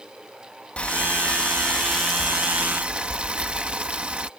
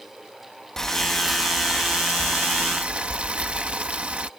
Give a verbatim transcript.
(no speech)